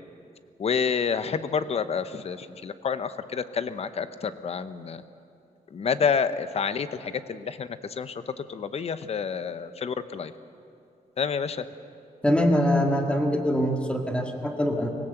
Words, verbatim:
وهحب برضو ابقى في, في لقاء اخر كده اتكلم معاك اكتر عن مدى فعاليه الحاجات اللي احنا بنكتسبها من النشاطات الطلابيه في في الورك لايف. تمام يا باشا؟ تمام، انا انا تمام جدا ومنتصر كده عشان حتى نبقى